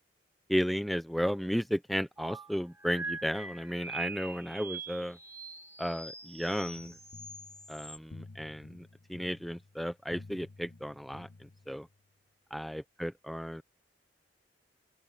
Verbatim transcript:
healing as well. Music can also bring you down. I mean, I know when I was, uh, uh, young, um, and a teenager and stuff, I used to get picked on a lot, and so I put on